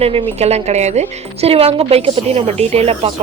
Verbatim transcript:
மிக்கெல்லாம் கிடையாது. சரி வாங்க பைக்கை பற்றி நம்ம டீட்டெயிலாக பார்க்கலாம்.